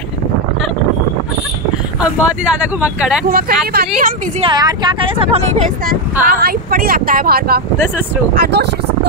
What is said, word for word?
हम बहुत ही ज्यादा घुमक्कड़ है। घुमक्कड़ की बात नहीं, हम बिजी है यार, क्या करें, सब हमें भेजते हैं। हाँ, आई पड़ी रहता है बाहर का। This is true.